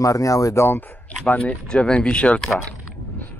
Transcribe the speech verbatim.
Zmarniały dąb zwany drzewem wisielca.